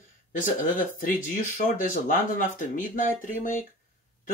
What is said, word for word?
There's another three D short. There's a London After Midnight remake.